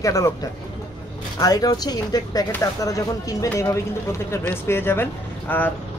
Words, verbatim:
ক্যাটালগটা। আর এটা হচ্ছে ইনটেক প্যাকেটটা, আপনারা যখন কিনবেন এইভাবে কিন্তু প্রত্যেকটা ড্রেস পেয়ে যাবেন। আর